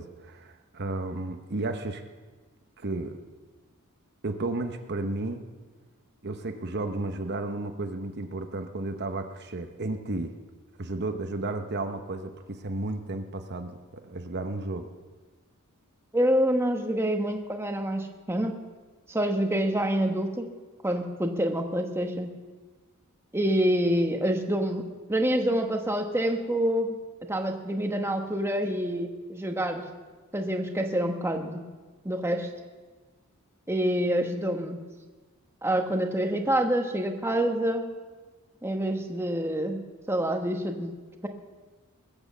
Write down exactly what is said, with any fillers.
Um, e achas que, eu pelo menos para mim, eu sei que os jogos me ajudaram numa coisa muito importante quando eu estava a crescer, em ti, ajudaram-te a alguma coisa, porque isso é muito tempo passado a jogar um jogo. Eu não joguei muito quando era mais pequena, só joguei já em adulto, quando pude ter uma PlayStation. E ajudou-me, para mim ajudou-me a passar o tempo, eu estava deprimida na altura e jogar fazia-me esquecer um bocado do resto. E ajudou-me. Ah, quando eu estou irritada, chego a casa, em vez de, sei lá, deixa de